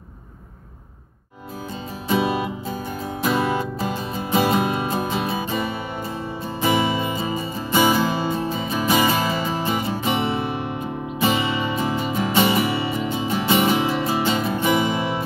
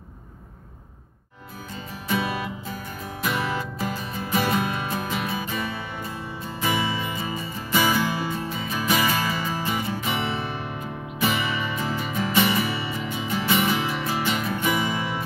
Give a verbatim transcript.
(no speech)